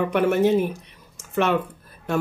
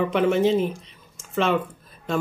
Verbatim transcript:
apa namanya nih, flower